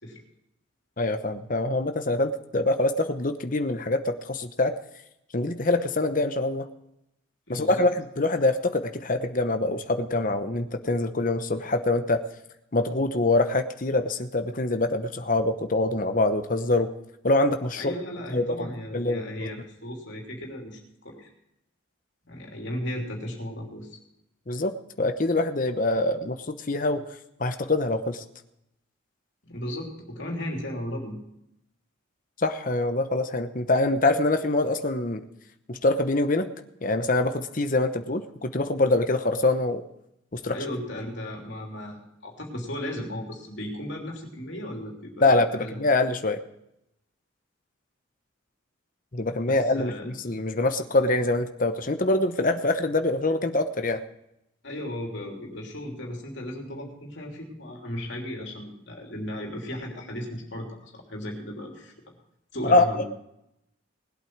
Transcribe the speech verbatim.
تفرق. ايوه فاهم فاهم. هو مثلا سنه ثالثه تبدا بقى خلاص تاخد لود كبير من الحاجات بتاعت التخصص بتاعك، عشان دي اللي تاهلك للسنه الجايه ان شاء الله. بس والله بالظبط. الواحد الواحد هيفتقد اكيد حياه الجامعه بقى واصحاب الجامعه، وان انت بتنزل كل يوم الصبح حتى لو انت مضغوط ووراك حاجات كتيره، بس انت بتنزل بقى تقابل صحابك وتقعدوا مع بعض وتهزروا، ولو عندك مشروع ايوه لا لا، هي طبعا هي هي تتكلموا. هي مش فلوس، هي كده كده مش هتتكرر. يعني ايام هي انت هتعيشها مره واحدة بس. بالظبط، فاكيد الواحد هيبقى مبسوط فيها و- وهيفتقدها لو خلصت. بالظبط، وكمان هانت يعني قربنا. صح والله. خلاص يعني انت انت عارف ان انا في مواد اصلا مشتركه بيني وبينك، يعني مثلا انا باخد ستيل زي ما انت بتقول، وكنت باخد برضه قبل كده خرسانه و... ايوه وستراكشر. انت انت ما ما اعتقد، بس هو لازم اه بس بيكون بقى بنفس الكميه ولا لا لا، بيبقى بتبقى اقل؟ كميه اقل شويه. بتبقى كميه بس اقل، مش آه، بنفس مش بنفس القدر يعني زي ما انت بتاخد، عشان انت برضه في الاخر في اخر ده بيبقى شغلك انت اكتر يعني. ايوه هو ب- بيبقى الشغل بتاعي، بس انت لازم طبعا تكون فاهم فيه. انا مش هاجي عشان لان هيبقى في حاجة احاديث مشتركه مثلا، حاجات زي كده بقى في في سوق اه العمل.